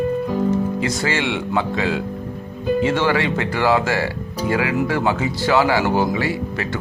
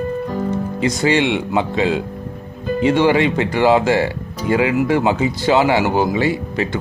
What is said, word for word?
Israel மக்கள் இதுவரை பெற்றிராத இரண்டு மகிழ்ச்சியான அனுபவங்களை பெற்று